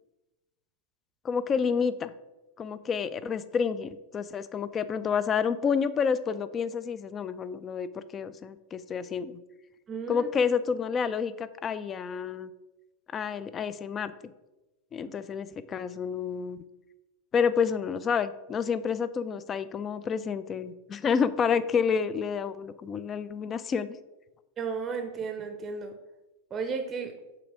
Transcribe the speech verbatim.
como que limita, como que restringe. Entonces, como que de pronto vas a dar un puño, pero después lo piensas y dices, no, mejor no lo doy porque, o sea, ¿qué estoy haciendo? Como Mm, que Saturno le da lógica ahí a, a, el- a ese Marte. Entonces, en este caso, no. Pero pues uno lo sabe, no siempre Saturno está ahí como presente para que le, le dé a uno como la iluminación. no, entiendo, entiendo. Oye, que